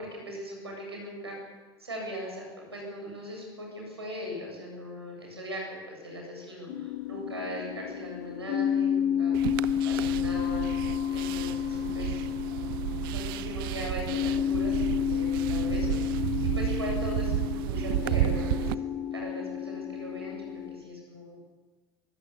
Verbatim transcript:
porque pues se supone que nunca se había, sa- pues no, no se supo quién fue él, o sea, no, el Zodiaco, pues el asesino, nunca encarcelaron a nadie, nunca pasó nada, entonces pues no sé si volteaba a esas alturas se hubiese evitado eso. Y pues igual todo es muy certero, ¿no? Pues para las personas que lo vean, yo creo que sí es como